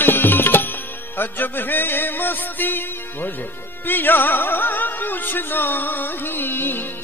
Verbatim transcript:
अजब है ये मस्ती पिया कुछ नहीं।